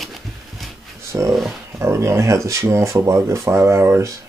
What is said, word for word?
So I really only had the shoe on for about a good five hours.